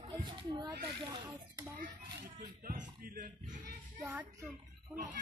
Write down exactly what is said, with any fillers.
Echt Mörder, der heißt Mann. Der hat so hundert